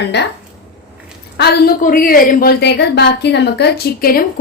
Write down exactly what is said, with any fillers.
അതൊന്ന് കുറുകി വരുമ്പോഴത്തേക്ക് ബാക്കി നമുക്ക് ചിക്കനും